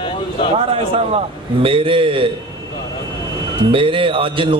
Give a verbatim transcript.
ਮੇਰੇ ਮੇਰੇ ਅੱਜ ਨੂੰ